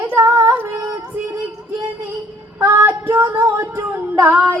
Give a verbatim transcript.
ചിരിക്കണി ആറ്റുനോറ്റുണ്ടായി